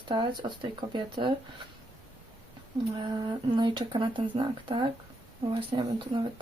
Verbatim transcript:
dostać od tej kobiety. No i czeka na ten znak, tak? No właśnie, ja bym tu nawet